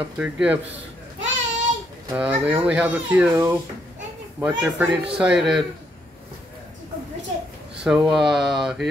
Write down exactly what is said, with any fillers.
Up their gifts. Uh, they only have a few, but they're pretty excited. So uh,